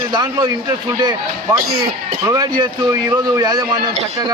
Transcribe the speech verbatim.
దాంట్లో ఇంట్రెస్ట్ ఉంటే వాటిని ప్రొవైడ్ చేస్తూ ఈరోజు యాజమాన్యం చక్కగా